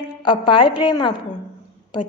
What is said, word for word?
અપાર પ્રેમ આપો.